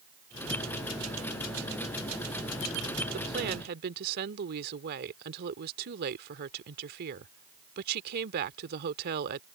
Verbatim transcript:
The plan had been to send Louise away until it was too late for her to interfere, but she came back to the hotel at